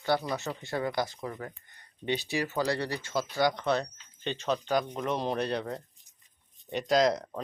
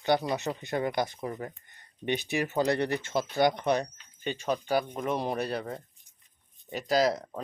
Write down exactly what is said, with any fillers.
ছত্রাকনাশক হিসাবে কাজ করবে। বৃষ্টির ফলে যদি ছত্রাক হয় সেই ছত্রাকগুলো মরে যাবে। এটা